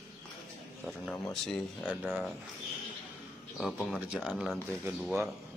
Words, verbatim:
karena masih ada uh, pengerjaan lantai kedua.